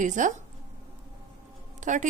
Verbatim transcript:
is a thirty